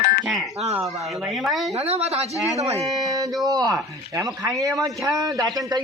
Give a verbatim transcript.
હા, ના ના વાત સાચી છે તમારી. જો એમાં ખાઈ એમાં છે દાંતન